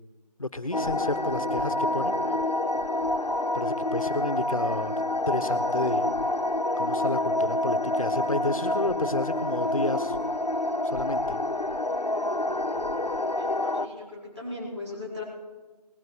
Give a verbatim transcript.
lo que dicen, ¿cierto? Las quejas que ponen. Parece que puede ser un indicador interesante de cómo está la cultura política de ese país. De eso yo lo empecé hace como dos días solamente.